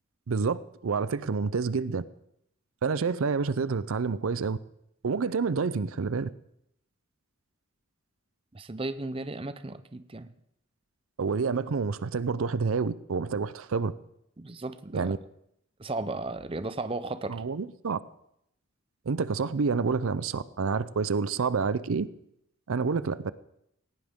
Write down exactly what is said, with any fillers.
بالظبط، وعلى فكره ممتاز جدا. فانا شايف لا يا باشا، تقدر تتعلم كويس قوي. وممكن تعمل دايفنج، خلي بالك. بس الدايفنج ده ليه اماكنه اكيد يعني. هو ليه اماكنه، ومش محتاج برضه واحد هاوي، هو محتاج واحد خبره. بالظبط يعني ده. صعبة، رياضة صعبة وخطر. هو مش صعب. انت كصاحبي انا بقول لك لا مش صعب، انا عارف كويس قوي الصعب عليك ايه. انا بقول لك لا.